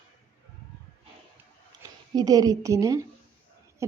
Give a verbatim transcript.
ಇದೇ ರೀತಿಯೇ